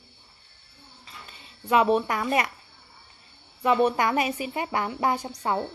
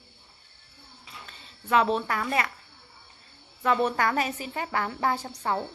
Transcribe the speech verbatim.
Giò bốn tám đây ạ. Giò bốn tám này em xin phép bán ba trăm sáu mươi.